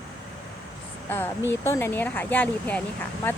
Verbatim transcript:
มีต้นอันนี้นะคะหญ้ารีแพรนี่ค่ะมา